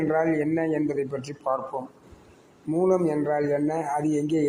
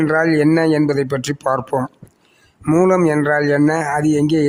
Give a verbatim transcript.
என்றால் என்ன என்பதை பற்றி பார்ப்போம். மூலம் என்றால் என்ன, அது எங்கே